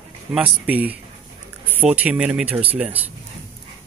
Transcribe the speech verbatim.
must be fourteen millimeters length.